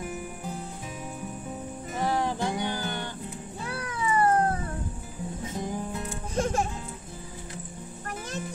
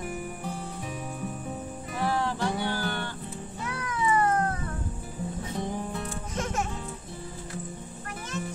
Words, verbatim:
Wah, banyak.